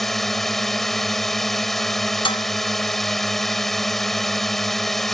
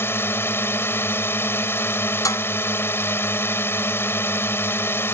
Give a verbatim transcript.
(no speech)